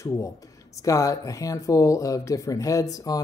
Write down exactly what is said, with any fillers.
tool. It's got a handful of different heads on